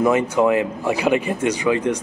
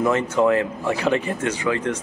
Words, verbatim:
Ninth time. I gotta get this right this